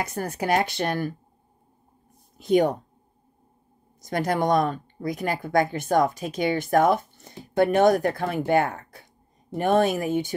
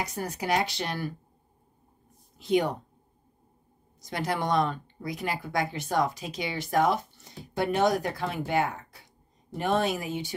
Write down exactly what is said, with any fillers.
in this connection, heal. Spend time alone. Reconnect with back yourself. Take care of yourself. But know that they're coming back. Knowing that you two